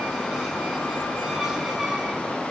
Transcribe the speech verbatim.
(no speech)